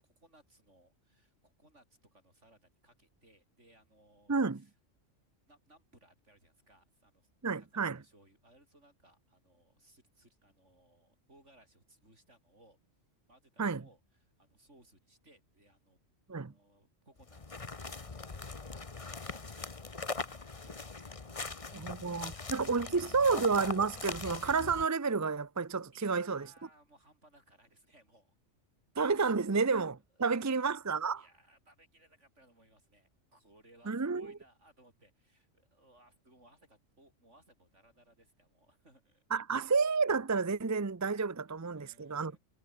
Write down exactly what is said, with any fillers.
ココナッツのココナッツとかのサラダにかけて、であの、うん、ナ, ナンプラーってあるじゃないですか、あの、はいはい、醤油、あれとなんかあのすすあの唐辛子を潰したのを混ぜたのを、はい、あのソースにして、であの、はい、あのココナッツなんか美味しそうではありますけど、その辛さのレベルがやっぱりちょっと違いそうですね。あもう半端なく辛いですね。もう食べたんですね。でも食べきりました？いや食べきれなかったと思いますね。これはすごいなと思って、うわすごい、もう汗がもう汗もダラダラですね。もうあ、汗だったら全然大丈夫だと思うんですけど、あの